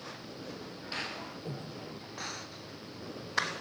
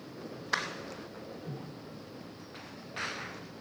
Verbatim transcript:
(no speech)